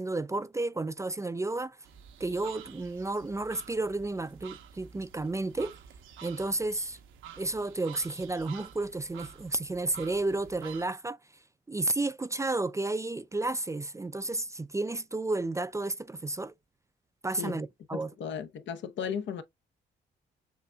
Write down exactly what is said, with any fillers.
deporte, cuando estaba haciendo el yoga, que yo no, no respiro rítmica, rítmicamente, entonces eso te oxigena los músculos, te oxigena, oxigena el cerebro, te relaja. Y sí he escuchado que hay clases, entonces si tienes tú el dato de este profesor, Sí, pásamelo, te por paso favor. toda, te paso toda la información.